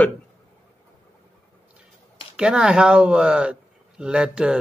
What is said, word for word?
Can I have a letter